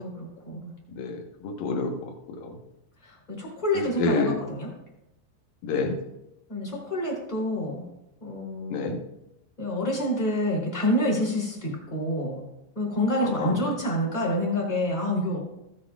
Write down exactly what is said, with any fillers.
또 그렇고. 네. 그것도 어려울 것 같고요. 그 초콜릿을 생각을 해 네. 봤거든요. 네. 근데 초콜릿도 어 네. 이 어르신들 이렇게 당뇨 있으실 수도 있고 어 '건강에 좀 안 아. 좋지 않을까?' 이런 생각에 '아 이거'